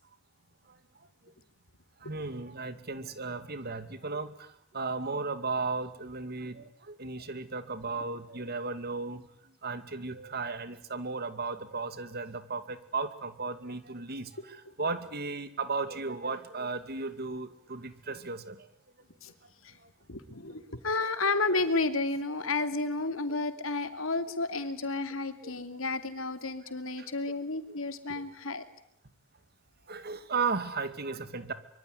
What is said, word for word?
Hmm, I can uh, feel that. You know, uh, more about when we initially talk about you never know until you try, and it's a more about the process than the perfect outcome for me to least. What uh, about you? What uh, do you do to distress yourself? Uh, I'm a big reader, you know, as you know, but I also enjoy hiking. Getting out into nature really clears my head. Ah, hiking is a fantastic.